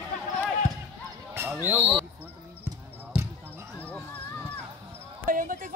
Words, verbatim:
Valeu!